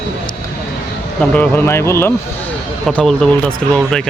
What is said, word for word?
দামটার ব্যাপারে নাই বললাম, কথা বলতে বলতে আজকের পর্বটা